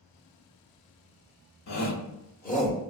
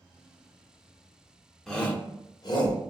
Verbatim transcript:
(no speech)